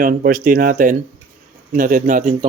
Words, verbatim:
Ngayon, first day natin, inatid natin itong